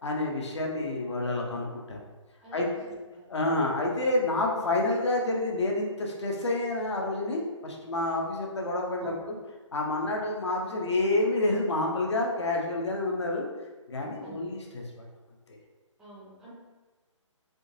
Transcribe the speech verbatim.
అనే విషయాన్ని వాళ్ళలో కనుక్కుంటాను. అయితే అయితే నాకు ఫైనల్గా జరిగింది, నేను ఇంత స్ట్రెస్ అయ్యాను ఆ రోజుని. ఫస్ట్ మా ఆఫీసర్తో గొడవ పడినప్పుడు ఆ మన్నాడు మా ఆఫీసర్ ఏమీ లేదు, మామూలుగా క్యాజువల్గానే ఉన్నారు, కానీ ఓన్లీ స్ట్రెస్ పడ్డాను అంతే.